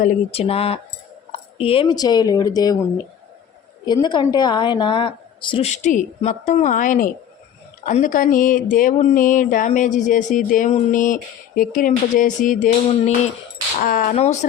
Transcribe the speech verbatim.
కలిగించినా ఏమి చేయలేడు దేవుణ్ణి. ఎందుకంటే ఆయన సృష్టి మొత్తం ఆయనే. అందుకని దేవుణ్ణి డ్యామేజ్ చేసి, దేవుణ్ణి ఎక్కిరింపజేసి, దేవుణ్ణి అనవసరం